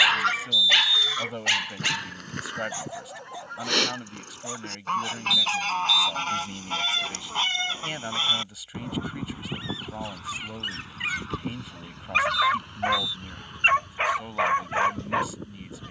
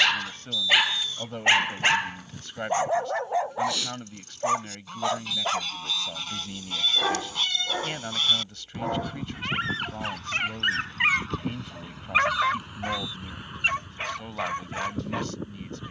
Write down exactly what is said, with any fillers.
was the cylinder, although it had been conveniently described first, on account of the extraordinary glittering mechanism it saw busy in the excavation, and on account of the strange creatures that were crawling slowly and painfully across the heaped mold near it, so lively that I must needs